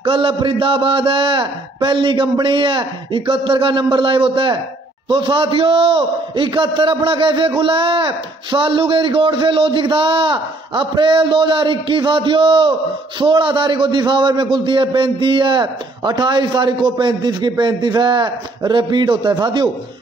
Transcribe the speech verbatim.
कल फरीदाबाद है, पहली कंपनी है, इकहत्तर का नंबर लाइव होता है। तो साथियों इकहत्तर अपना कैसे खुला है? सालू के रिकॉर्ड से लॉजिक था। अप्रैल दो हजार इक्कीस साथियों सोलह तारीख को दिसंबर में खुलती है, पैंतीस है, अट्ठाईस तारीख को पैंतीस की पैंतीस है, रिपीट होता है साथियों।